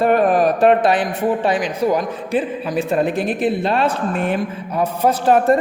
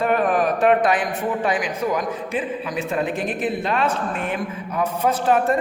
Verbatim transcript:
Third time, fourth time and so on. फिर हम इस तरह लिखेंगे कि last name of first author